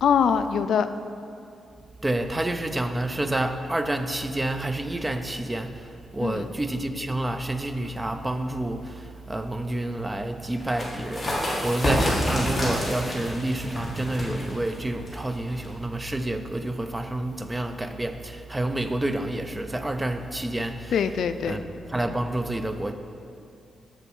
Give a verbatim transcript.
哦，有的。对，他就是讲的是在二战期间还是一战期间，我嗯。具体记不清了。神奇女侠帮助呃盟军来击败敌人。我在想象，如果要是历史上真的有一位这种超级英雄，那么世界格局会发生怎么样的改变？还有美国队长也是在二战期间，对对对。嗯，他来帮助自己的国